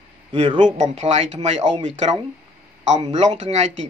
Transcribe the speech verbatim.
vì rút bầm play tham Omicron ông long thằng ngày tỷ